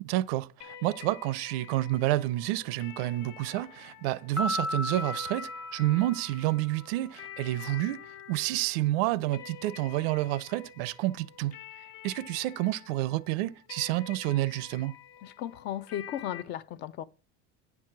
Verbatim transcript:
D'accord. Moi, tu vois, quand je suis quand je me balade au musée, parce que j'aime quand même beaucoup ça, bah, devant certaines œuvres abstraites, je me demande si l'ambiguïté, elle est voulue ou si c'est moi, dans ma petite tête, en voyant l'œuvre abstraite, bah, je complique tout. Est-ce que tu sais comment je pourrais repérer si c'est intentionnel, justement? Je comprends, c'est courant avec l'art contemporain.